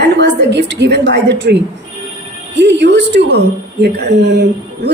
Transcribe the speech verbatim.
and was the gift given by the tree. He used to go